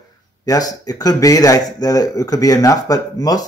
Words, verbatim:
yes, it could be that, that it could be enough, but most